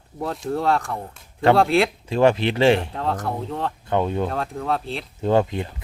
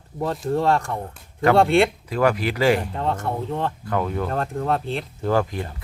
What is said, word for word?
บ่ถือว่าเขาถือว่าผิดถือว่าผิดเลยแต่ว่าเขาอยู่เขาอยู่แต่ว่าถือว่าผิดถือว่าผิด